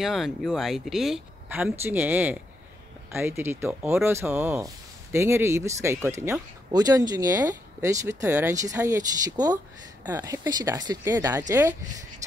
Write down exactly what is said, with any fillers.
요 아이들이 밤중에 아이들이 또 얼어서 냉해를 입을 수가 있거든요. 오전 중에 열 시부터 열한 시 사이에 주시고 햇볕이 났을 때 낮에